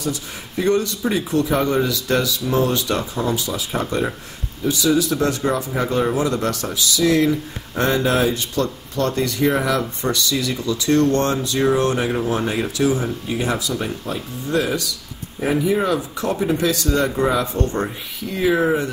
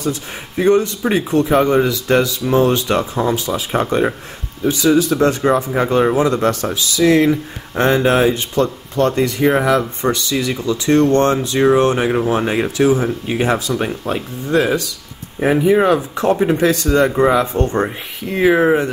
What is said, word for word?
If you go, this is a pretty cool calculator. This is desmos dot com slash calculator. It's, uh, this is the best graphing calculator, one of the best I've seen. And uh, you just plot, plot these here. I have for c is equal to two, one, zero, negative one, negative two, and you have something like this. And here I've copied and pasted that graph over here. And